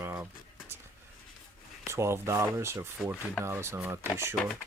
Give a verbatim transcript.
um, twelve dollars or fourteen dollars. I'm not too sure.